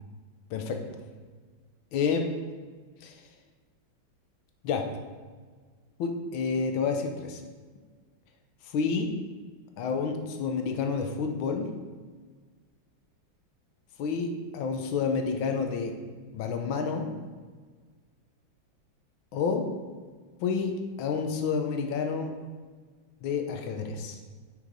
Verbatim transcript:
Perfecto. Eh, ya. Uy, eh, te voy a decir tres. Fui a un sudamericano de fútbol. Fui a un sudamericano de balonmano. O fui a un sudamericano de ajedrez.